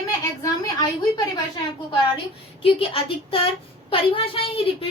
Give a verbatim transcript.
मैं एग्जाम में आई हुई परिभाषाएं आपको करा रही हूँ, क्योंकि अधिकतर परिभाषाएं ही रिपीट